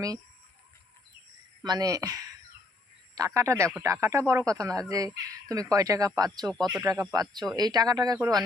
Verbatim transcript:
আমি মানে টাকাটা দেখো, টাকাটা বড় কথা না, যে তুমি কয় টাকা পাচ্ছ, কত টাকা পাচ্ছ, এই টাকা টাকা করে